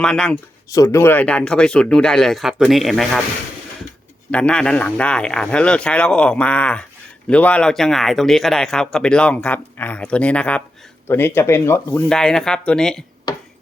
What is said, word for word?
มานั่งสุดดูเลยดันเข้าไปสุดดูได้เลยครับตัวนี้เห็นไหมครับด้านหน้าด้านหลังได้อ่าถ้าเลิกใช้เราก็ออกมาหรือว่าเราจะหงายตรงนี้ก็ได้ครับก็เป็นร่องครับอ่าตัวนี้นะครับตัวนี้จะเป็นรถฮุนไดนะครับตัวนี้